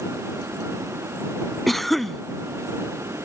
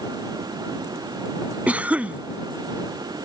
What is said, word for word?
(no speech)